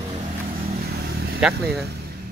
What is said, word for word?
Chắc đi ha.